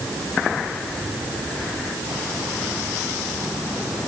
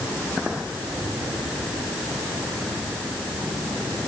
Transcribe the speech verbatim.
(no speech)